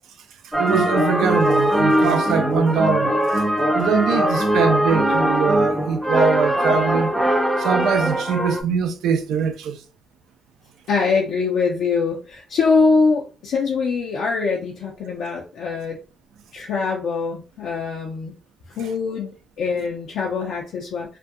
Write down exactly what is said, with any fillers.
Almost unforgettable. It costs like one dollar. You don't need to spend big to uh, eat well while traveling. Sometimes the cheapest meals taste the richest. I agree with you. So, since we are already talking about uh, travel, um, food, and travel hacks as well,